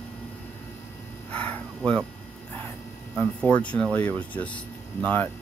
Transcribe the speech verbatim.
Well, unfortunately, it was just not